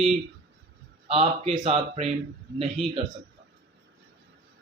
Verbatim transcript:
आपके साथ प्रेम नहीं कर सकता।